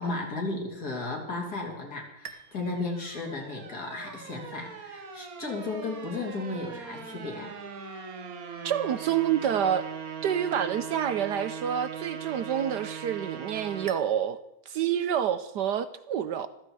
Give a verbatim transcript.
马德里和巴塞罗那，在那边吃的那个海鲜饭，正宗跟不正宗的有啥区别？正宗的，对于瓦伦西亚人来说，最正宗的是里面有鸡肉和兔肉，